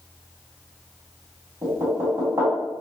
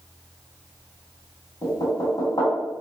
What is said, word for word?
(no speech)